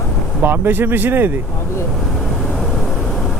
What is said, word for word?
బాంబేసే మిషనే ఇది.